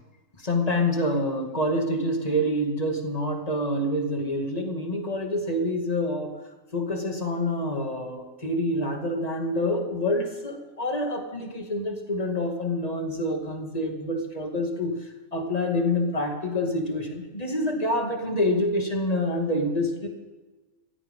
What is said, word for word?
Sometimes uh, college teachers theory is just not uh, always the reality. Like many colleges heavies uh, focuses on uh, theory rather than the words or an application. That student often learns uh, concept but struggles to apply them in a practical situation. This is a gap between the education uh, and the industry.